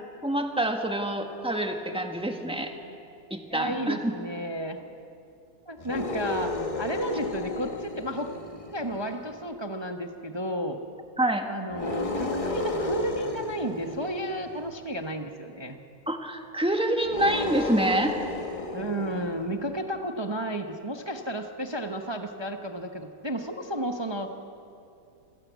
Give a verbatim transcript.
困ったらそれを食べるって感じですね。一あ、いいです旦。ね。なんか、あれなんですよね、こっちって、まあ、北海道も割とそうかもなんですけど、はい。あの、宅配がクール便がないんで、そういう楽しみがないんですよね。クール便ないんですね。うん、見かけたことないです。もしかしたらスペシャルなサービスであるかもだけど、でもそもそもその